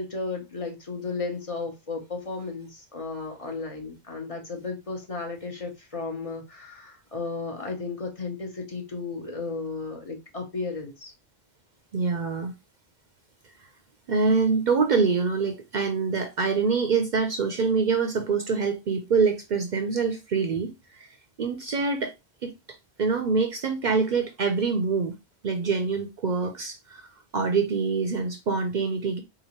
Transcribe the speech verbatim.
filtered like through the lens of uh, performance uh, online, and that's a big personality shift from uh, uh, I think authenticity to uh, like appearance. Yeah. And totally, you know, like, and the irony is that social media was supposed to help people express themselves freely. Instead, it, you know, makes them calculate every move, like genuine quirks, oddities, and spontaneity